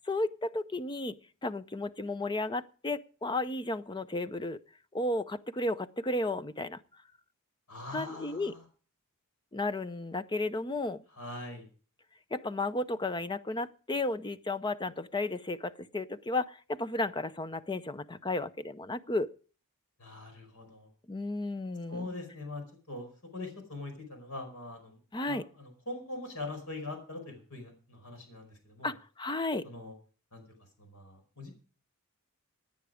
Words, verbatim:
そういった時に、多分気持ちも盛り上がって、「わあ、いいじゃん、このテーブル。おお、買ってくれよ買ってくれよ」みたいな感じにあなるんだけれども、あ、はい。やっぱ孫とかがいなくなって、おじいちゃんおばあちゃんとふたりで生活している時は、やっぱ普段からそんなテンションが高いわけでもなく、なるほど。うーん、そうですね、まあ、ちょっとそこで一つ思いついたのが、まあ、あの、まあ、はい。あの、今後もし争いがあったらというふうなの話なんですけどあ、も、はい。その、なんていうか、その、まあ、おじ